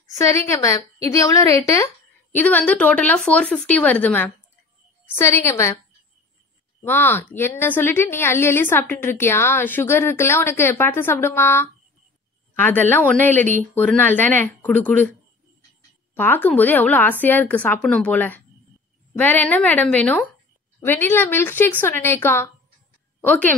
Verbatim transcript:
சரிங்க மேம். இது எவ்வளோ ரேட்டு? இது வந்து டோட்டலாக ஃபோர் ஃபிஃப்டி வருது மேம். சரிங்க மேம். மா என்ன சொல்லிட்டு நீ அள்ளி அள்ளி சாப்பிட்டுட்டு இருக்கியா? சுகர் இருக்குல்ல உனக்கு, பார்த்து சாப்பிடுமா. அதெல்லாம் ஒன்றும் இல்லடி, ஒரு நாள் தானே, குடு குடு. பார்க்கும்போதே எவ்வளோ ஆசையாக இருக்குது சாப்பிடணும் போல. வேற என்ன மேடம் வேணும்? வெண்ணிலா மில்க் ஷேக் சொன்னேக்கா. ஓகே